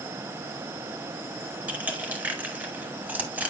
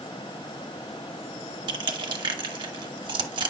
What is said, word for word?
(no speech)